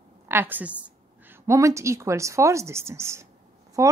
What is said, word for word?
axis. Moment equals force distance.